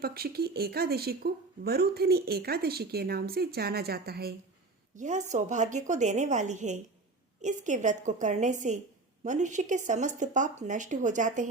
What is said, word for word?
पक्ष की एकादशी को वरुथनी एकादशी के नाम से जाना जाता है। यह सौभाग्य को देने वाली है। इसके व्रत को करने से मनुष्य के समस्त पाप नष्ट हो जाते हैं।